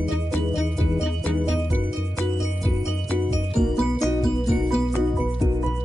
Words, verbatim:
(no speech)